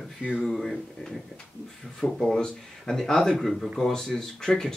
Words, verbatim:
few uh, footballers, and the other group, of course, is cricketers.